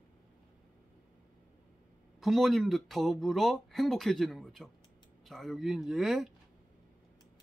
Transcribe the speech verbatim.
부모님도 더불어 행복해지는 거죠. 자, 여기 이제